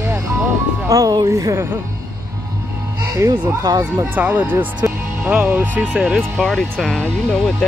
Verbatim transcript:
Oh, yeah. He was a cosmetologist, too. Oh, she said it's party time. You know what that